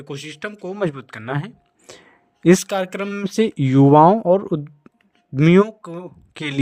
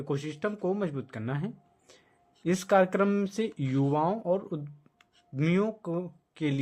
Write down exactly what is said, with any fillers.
Ecosystem को मजबूत करना है। इस कार्यक्रम से युवाओं और उद्यमियों को के लिए